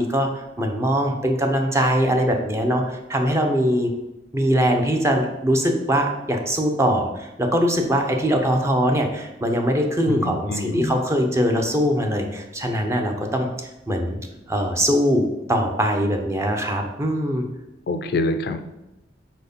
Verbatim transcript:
ก็เหมือนมองเป็นกำลังใจอะไรแบบเนี้ยเนาะทำให้เรามีมีแรงที่จะรู้สึกว่าอยากสู้ต่อแล้วก็รู้สึกว่าไอ้ที่เราท้อๆเนี่ยมันยังไม่ได้ครึ่งของสิ่งที่เขาเคยเจอแล้วสู้มาเลยฉะนั้นน่ะเราก็ต้องเหมือนเอ่อสู้ต่อไปแบบเนี้ยครับอืมโอเคเลยครับ